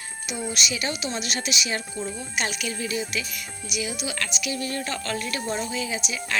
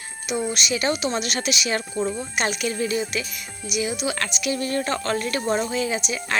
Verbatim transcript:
তো সেটাও তোমাদের সাথে শেয়ার করব কালকের ভিডিওতে, যেহেতু আজকের ভিডিওটা অলরেডি বড় হয়ে গেছে আর